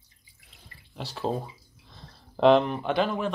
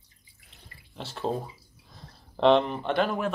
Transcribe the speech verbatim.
That's cool. Um, I don't know where